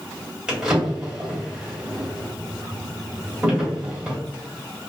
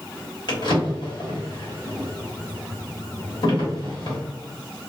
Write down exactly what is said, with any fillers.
(no speech)